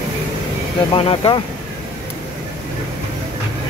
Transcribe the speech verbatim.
Dari mana kah?